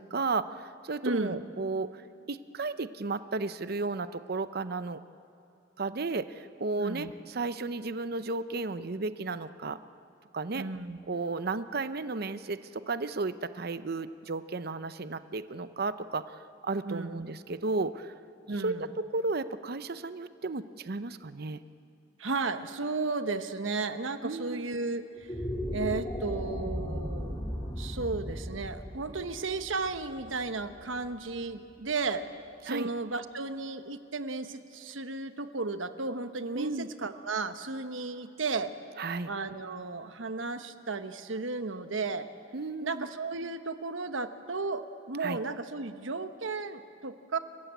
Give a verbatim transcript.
か、それともうん。こういっかいで決まったりするようなところかなのかで、こうね、うん。最初に自分の条件を言うべきなのかとかうね、ん。こう何回目の面接とかでそういった待遇条件の話になっていくのかとかあると思うんですうん。けど、うそういったとん。ころはやっぱ会社さんによっても違いますかね？はい、そうですね。なんかそううん。いう、えっと、そうですね、ほんとに正社員みたいな感じで、そはい。の場所に行って面接するところだと、ほんとに面うん。接官が数人いて、はい。あの、話したりするので、うーん。なんかそういうところだと、もうはい。なんかそういう条件とか